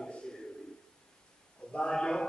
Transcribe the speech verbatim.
Sbaglio?